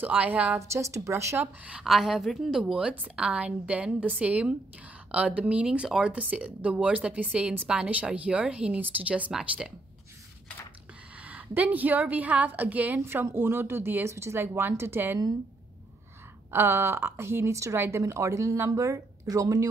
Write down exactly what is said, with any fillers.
So I have just to brush up, I have written the words and then the same uh, the meanings or the the words that we say in Spanish are here. He needs to just match them. Then here we have again from uno to diez, which is like one to ten. Uh, he needs to write them in ordinal number, Roman numeral.